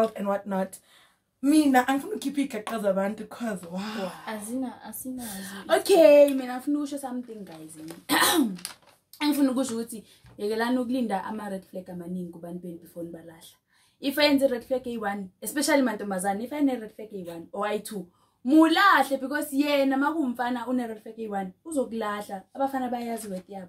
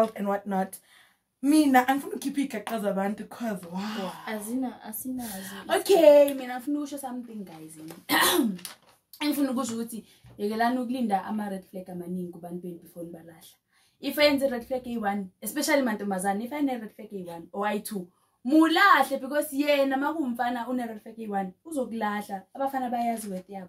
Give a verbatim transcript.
and whatnot. Mina, I'm going to keep it Kazaban because wow. Azina, Azina, Azina. Okay, I mean, I've no show something, guys. I'm going to go shoot it. Yegelano glinda ama red flag amaningi kubantu before nibalahla. If I enter red flag A one, especially mantombazane, if I enter red flag A one or I two, mulahle because yena makumfana une red flag A one, uzokulahla. Abafana bayazi wethi yabo.